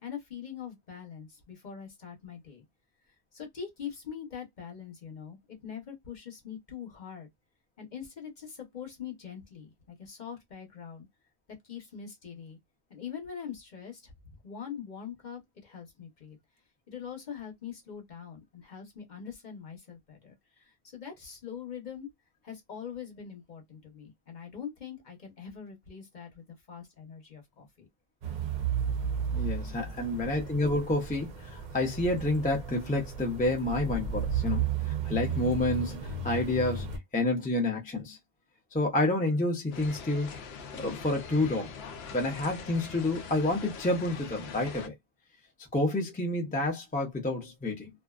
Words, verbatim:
and a feeling of balance before I start my day. So tea gives me that balance, you know. It never pushes me too hard. And instead it just supports me gently, like a soft background that keeps me steady. And even when I'm stressed, one warm cup it helps me breathe. It will also help me slow down and helps me understand myself better. So that slow rhythm has always been important to me, and I don't think I can ever replace that with the fast energy of coffee. Yes, a- and when I think about coffee, I see a drink that reflects the way my mind works. You know, I like moments, ideas, energy, and actions. So I don't enjoy sitting still uh, for too long. When I have things to do, I want to jump into them right away. So coffees give me that spark without waiting.